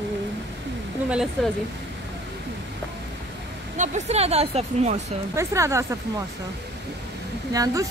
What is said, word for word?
Numele străzii. Da, pe strada asta frumoasă. Pe strada asta frumoasă. Ne-am dus